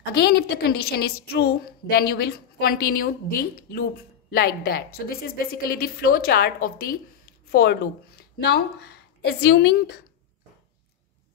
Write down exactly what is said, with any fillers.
Again, if the condition is true, then you will continue the loop like that. So this is basically the flow chart of the for loop. Now, assuming